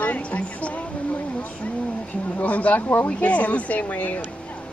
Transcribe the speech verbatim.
Going back where we came. It's the same way